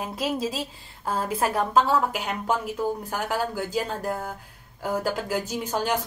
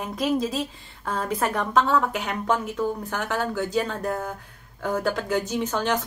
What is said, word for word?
banking, jadi uh, bisa gampang lah pakai handphone gitu. Misalnya kalian gajian ada uh, dapat gaji misalnya